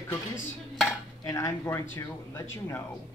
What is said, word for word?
cookies, and I'm going to let you know